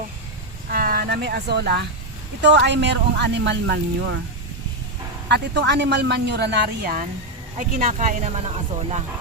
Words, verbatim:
uh, Nami Azolla, ito ay merong animal manure. At itong animal manure na riyan ay kinakain naman ng azolla.